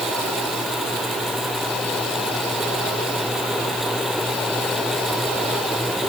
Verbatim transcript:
(no speech)